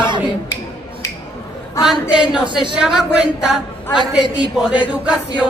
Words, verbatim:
Antes no se echaba cuenta a este tipo de educación.